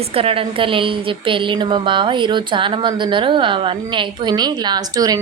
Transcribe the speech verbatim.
తీసుకురావడానికి వెళ్ళి చెప్పి వెళ్ళిండు మా బావ. ఈరోజు చాలా మంది ఉన్నారు, అవన్నీ అయిపోయినాయి. లాస్ట్ రెండు